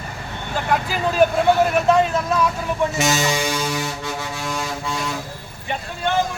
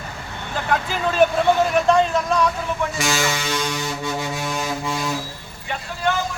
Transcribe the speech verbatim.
இந்த கட்சியினுடைய பிரமுகர்கள் தான் இதெல்லாம் ஆக்கிரமிப்பு பண்ணி எத்தனையோ